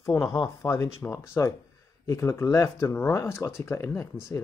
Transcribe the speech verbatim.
four and a half, five inch mark. So he can look left and right. Oh, it's got a articulated neck, you can see that.